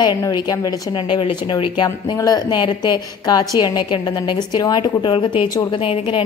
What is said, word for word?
എണ്ണ ഒഴിക്കാം, വെളിച്ചെണ്ണ ഉണ്ടെങ്കിൽ വെളിച്ചെണ്ണ ഒഴിക്കാം. നിങ്ങൾ നേരത്തെ കാച്ചിയ എണ്ണയൊക്കെ ഉണ്ടെന്നുണ്ടെങ്കിൽ സ്ഥിരമായിട്ട് കുട്ടികൾക്ക് തേച്ച് കൊടുക്കുന്ന ഏതെങ്കിലും